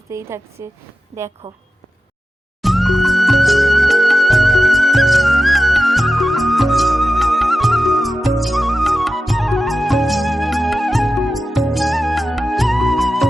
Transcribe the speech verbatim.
আসতেই থাকছে, দেখো।